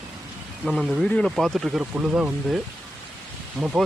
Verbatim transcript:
நம்ம இந்த வீடியோவில் பார்த்துட்ருக்கிற புல் தான் வந்து நம்ம